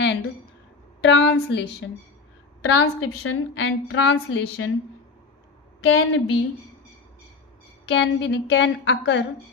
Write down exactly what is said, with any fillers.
and translation. Transcription and translation can be can be can occur